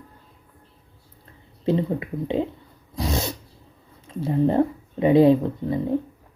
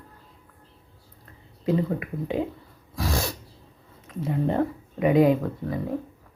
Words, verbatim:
Pin కొట్టుకుంటే దండ ready అయిపోతుందండి.